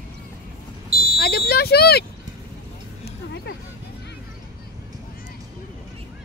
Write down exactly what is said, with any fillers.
Ada blow shoot.